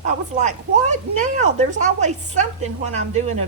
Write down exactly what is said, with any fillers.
I was like, what now? There's always something when I'm doing a